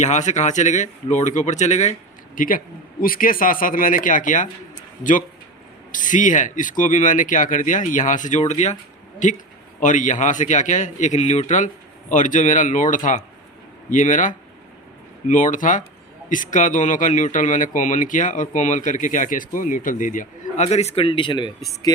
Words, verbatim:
यहाँ से कहाँ चले गए, लोड के ऊपर चले गए, ठीक है। उसके साथ साथ मैंने क्या किया, जो सी है इसको भी मैंने क्या कर दिया, यहाँ से जोड़ दिया, ठीक। और यहाँ से क्या क्या है, एक न्यूट्रल, और जो मेरा लोड था, ये मेरा लोड था, इसका दोनों का न्यूट्रल मैंने कॉमन किया और कॉमन करके क्या किया, इसको न्यूट्रल दे दिया। अगर इस कंडीशन में इसके